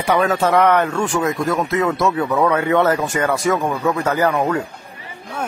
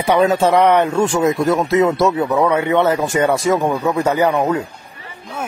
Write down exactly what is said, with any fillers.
Esta vez no estará el ruso que discutió contigo en Tokio, pero bueno, hay rivales de consideración como el propio italiano, Julio.